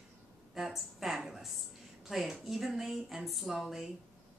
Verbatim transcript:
That's fabulous. Play it evenly and slowly.